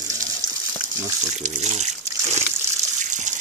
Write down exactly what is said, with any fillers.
Nossa, que